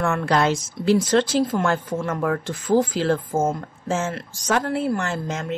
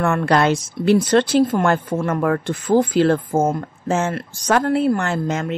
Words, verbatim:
on guys, been searching for my phone number to fulfill a form, then suddenly my memory